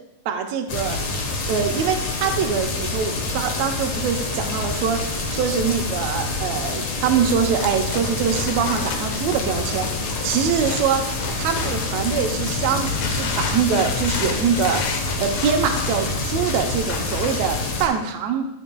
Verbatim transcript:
把这个呃，因为他这个比如说当当时不是讲到了说说是那个呃，他们说是哎说是这个细胞上打上猪的标签，其实是说他们这个团队是相是把那个就是有那个呃编码叫猪的这种所谓的半糖